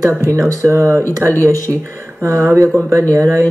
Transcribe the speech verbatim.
დაფრინავს იტალიაში ავიაკომპანია